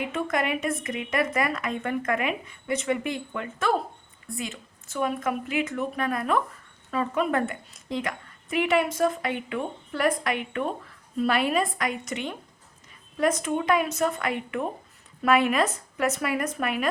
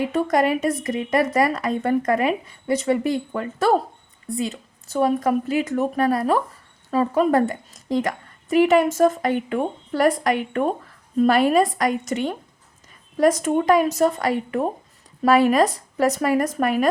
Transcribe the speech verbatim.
I two current is greater than I one current, which will be equal to zero. So ಒಂದು complete ಲೂಪ್ನ ನಾನು ನೋಡ್ಕೊಂಡು ಬಂದೆ. ಈಗ three times of I to plus I to minus I three plus two times of I to minus plus minus minus